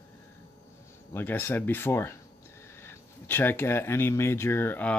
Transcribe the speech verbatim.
like I said before, check at any major uh,